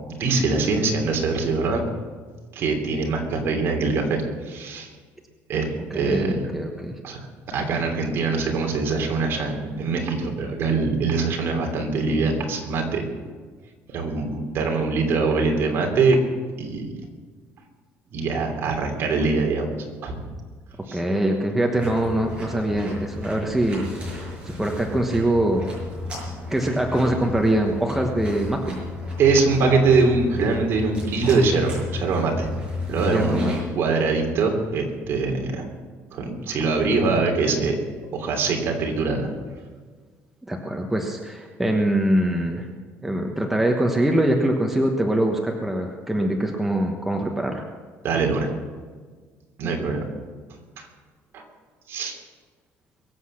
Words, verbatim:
Dice la ciencia, anda a saber si es verdad, que tiene más cafeína que el café. Este, okay, okay, okay. Acá en Argentina no sé cómo se desayuna allá en México, pero acá el, el desayuno es bastante liviano. Es mate, un termo, un litro de agua caliente de mate y, y a, a arrancar el día, digamos. Ok, ok, fíjate, no, no, no sabía eso. A ver si, si por acá consigo, ¿qué se, ¿cómo se comprarían? ¿Hojas de mate? Es un paquete de un, generalmente de un kilo de yerba, yerba mate. Lo dan un cuadradito, este, con, si lo abrís va a ver que es eh, hoja seca triturada. De acuerdo, pues en, en, trataré de conseguirlo, ya que lo consigo te vuelvo a buscar para ver que me indiques cómo, cómo prepararlo. Dale, bueno, no hay problema.